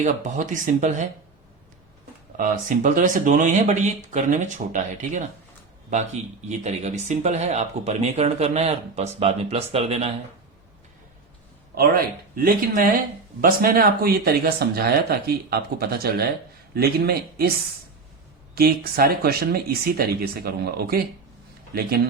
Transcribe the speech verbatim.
बहुत ही सिंपल है, आ, सिंपल तो वैसे दोनों ही है बट ये करने में छोटा है, ठीक है ना। बाकी ये तरीका भी सिंपल है, आपको परिमेयकरण करना है और बस बाद में प्लस कर देना है। ऑलराइट, लेकिन मैं बस मैंने आपको ये तरीका समझाया ताकि आपको पता चल जाए, लेकिन मैं इस के सारे क्वेश्चन में इसी तरीके से करूंगा, ओके। लेकिन